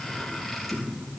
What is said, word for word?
(no speech)